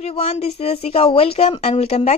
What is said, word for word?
everyone, this is Asika. Welcome and welcome back